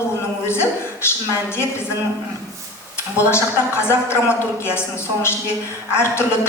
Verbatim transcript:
Оның өзі шын мәнінде біздің болашақта қазақ драматургиясының соның ішінде әртүрлі